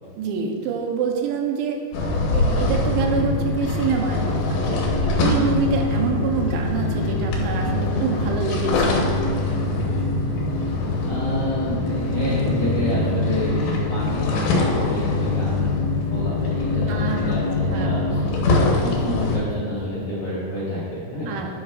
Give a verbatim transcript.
জি, তো বলছিলাম যে এ এটা তো গেল হচ্ছে গিয়ে সিনেমার কথা। তো এই মুভিতে এমন কোন গান আছে যেটা আপনার আসলে খুব ভালো লেগেছে? আ হ্যাঁ, এটাকে আসলে পাখি চলে আসলে একটা গান বলা যায়। এটা আসলে আচ্ছা। আমার জন্য আসলে ফেভারিট হয়ে থাকে। হ্যাঁ? আ